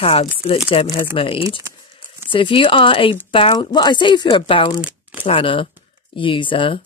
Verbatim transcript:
tabs that Jem has made. So if you are a bound, well, I say if you're a bound planner user,